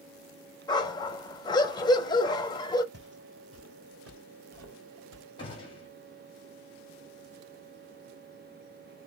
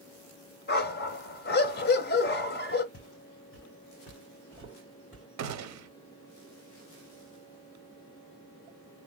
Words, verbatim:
(no speech)